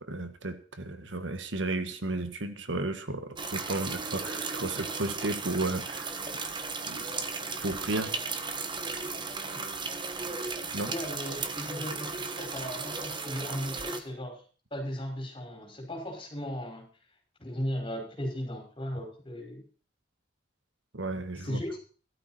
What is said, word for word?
Heu, peut-être, heu, j'aurais si je réussis mes études, j'aurais le choix. Autant des fois faut se projeter pour, heu pour rire. Non? Ouais, mais ce que je veux dire aussi, c'est par rapport à ce que j'ai indiqué, c'est genre, tu as des ambitions, c'est pas forcément, heu, devenir, heu, président, tu vois? Genre, c'est Ouais, je c'est vois. juste